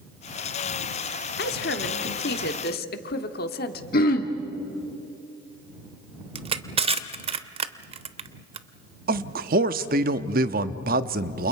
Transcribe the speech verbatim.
As Herman completed this equivocal sentence... Of course they don't live on buds and blossoms.